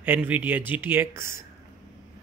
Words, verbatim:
NVIDIA G T X